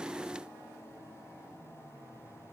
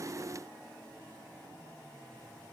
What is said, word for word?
(no speech)